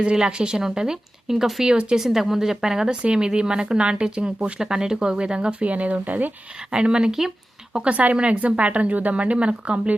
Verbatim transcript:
Relaxation ఉంటుంది. ఇంకా fee వచ్చేసి ఇంతకు ముందు చెప్పాను కదా, సేమ్ ఇది మనకు నాన్ టీచింగ్ పోస్టులకు అన్నిటికీ ఒక విధంగా ఫీ అనేది ఉంటుంది. అండ్ మనకి ఒకసారి మనం ఎగ్జామ్ ప్యాటర్న్ చూద్దామండి. మనకు కంప్లీట్